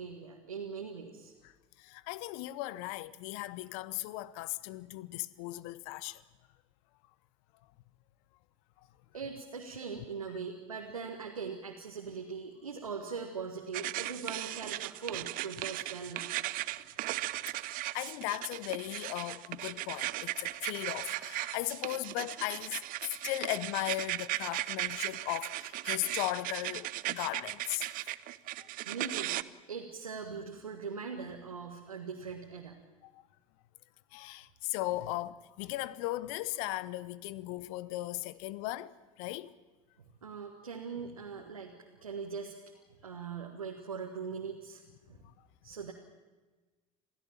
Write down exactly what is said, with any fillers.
area in many ways. I think you were right. We have become so accustomed to disposable fashion. It's a shame in a way, but then again, accessibility is also a positive. Everyone can afford to dress well now. I think that's a very uh, good point. It's a trade off, I suppose, but I s- still admire the craftsmanship of historical garments. Me too. It's a beautiful reminder of a different era. So um, we can upload this and we can go for the second one, right? Uh, can uh, like can we just uh, wait for a two minutes so that